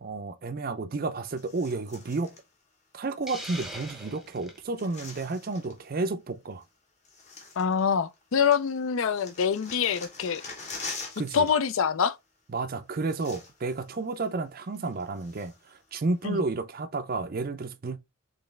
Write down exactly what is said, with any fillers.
어 애매하고 네가 봤을 때 '어 야 이거 미역 탈 것 같은데 물이 이렇게 없어졌는데.' 할 정도로 계속 볶아. 아 그러면은 냄비에 이렇게 그지? 붙어버리지 않아? 맞아. 그래서 내가 초보자들한테 항상 말하는 게 중불로 응. 이렇게 하다가 예를 들어서 물